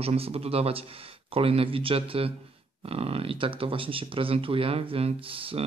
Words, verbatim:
Możemy sobie dodawać kolejne widgety i tak to właśnie się prezentuje, więc